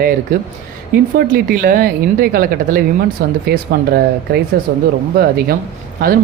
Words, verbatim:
இருக்குது. இன்ஃபர்டிலிட்டியில் இன்றைய காலகட்டத்தில் விமன்ஸ் வந்து ஃபேஸ் பண்ணுற க்ரைசஸ் வந்து ரொம்ப அதிகம். அது